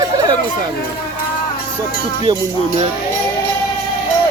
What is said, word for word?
Sok tout pied moun yo net.